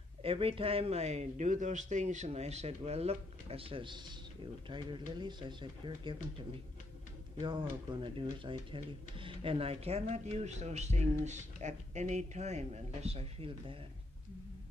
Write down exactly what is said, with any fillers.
Every time I do those things, and I said, well, look, I says, you tiger lilies, I said, you're given to me. You're going to do as I tell you. And I cannot use those things at any time unless I feel bad.